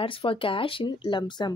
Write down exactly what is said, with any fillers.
for cash in lump sum.